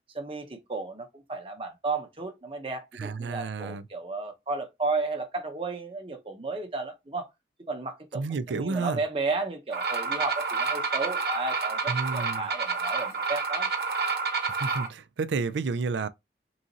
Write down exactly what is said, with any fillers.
Sơ mi thì cổ nó cũng phải là bản to một chút nó mới đẹp, ví dụ như là cổ, À. kiểu, ờ, collar point hay là cutaway, rất nhiều cổ mới bây giờ lắm, đúng không? Chứ còn mặc cái kiểu Cũng cổ nhiều sơ kiểu mi quá mà nó ha. bé bé như kiểu hồi đi học ấy thì nó hơi xấu, đấy, còn rất nhiều Ừm. cái để mà nói về bộ vest lắm. Thế thì ví dụ như là